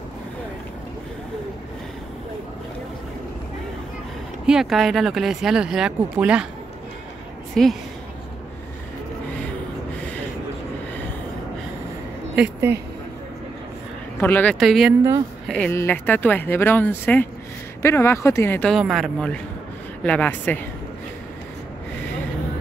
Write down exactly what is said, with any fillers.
Y acá era lo que le decía, lo de la cúpula, ¿sí? Este, por lo que estoy viendo, el, la estatua es de bronce, pero abajo tiene todo mármol, la base.